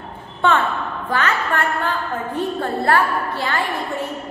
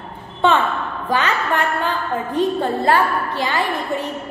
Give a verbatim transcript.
પણ વાત વાતમાં અઢી કલાક ક્યાંય નીકળી